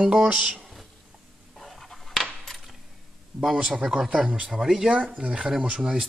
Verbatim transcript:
hongos. Vamos a recortar nuestra varilla, le dejaremos una distancia